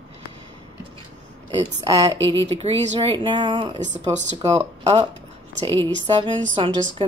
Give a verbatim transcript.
It's at eighty degrees right now. It's supposed to go up to eighty-seven, so I'm just gonna